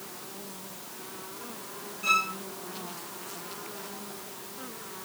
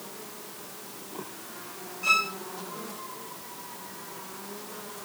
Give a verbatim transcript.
(no speech)